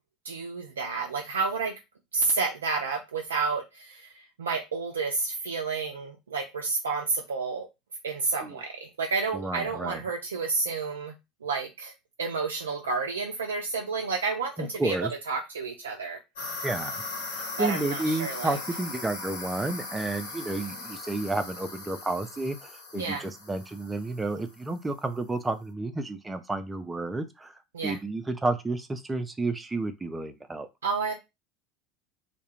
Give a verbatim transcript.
do that? Like, how would I set that up without my oldest feeling, like, responsible in some Mm. way? Like, I don't I Right, don't want right. her to assume, like, emotional guardian for their sibling, like, I want them Of to be able course. to talk to each other. Yeah. But Well, I'm not maybe sure, talk to like the younger one and, you know, you you say you have an open door policy. Maybe Yeah. just mention to them, you know, "If you don't feel comfortable talking to me 'cause you can't find your words, Yeah. maybe you could talk to your sister and see if she would be willing to help." Oh, I